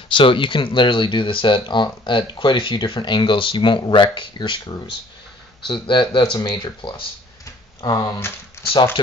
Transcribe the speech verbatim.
So you can literally do this at uh, at quite a few different angles. You won't wreck your screws. So that that's a major plus. Um, soft